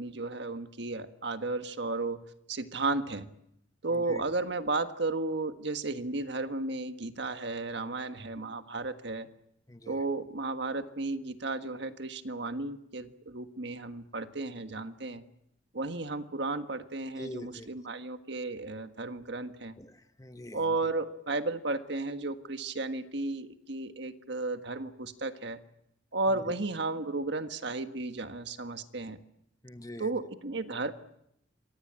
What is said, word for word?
जो है उनकी आदर्श और सिद्धांत हैं। तो जी। अगर मैं बात करूँ जैसे हिंदी धर्म में गीता है, रामायण है, महाभारत है, जी। तो महाभारत में ही गीता जो है कृष्ण वाणी के रूप में हम पढ़ते हैं, जानते हैं। वहीं हम कुरान पढ़ते हैं जो जी, जी। मुस्लिम भाइयों के अ, धर्म ग्रंथ हैं जी, जी। और बाइबल पढ़ते हैं जो क्रिश्चियनिटी की एक धर्म पुस्तक है और जी। वहीं हम गुरु ग्रंथ साहिब भी जा समझते हैं। जी, तो जी। इतने धर्म